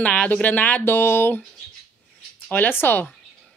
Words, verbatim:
Granado, granado. Olha só.